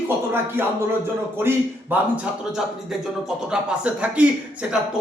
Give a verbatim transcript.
কতটা কি আন্দোলনের জন্য করি বা আমি ছাত্রছাত্রীদের জন্য কতটা পাশে থাকি সেটা